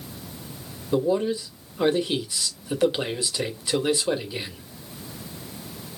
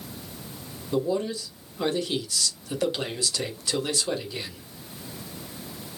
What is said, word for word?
The waters are the heats that the players take till they sweat again.